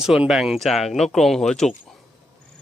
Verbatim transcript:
ส่วนแบ่งจากนกกรงหัวจุก